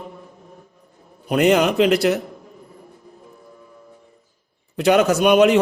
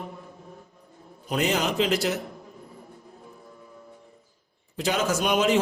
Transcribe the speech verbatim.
ਹੁਣੇ ਆ ਪਿੰਡ 'ਚ ਵਿਚਾਰਾ ਖਸਮਾਂ ਵਾਲੀ